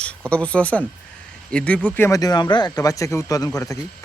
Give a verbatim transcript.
কত বুঝতে পারছেন? এই দুই প্রক্রিয়ার মাধ্যমে আমরা একটা বাচ্চাকে উৎপাদন করে থাকি।